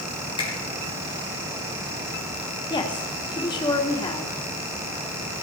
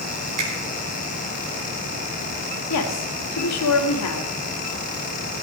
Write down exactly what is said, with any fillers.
Yes, to be sure we have.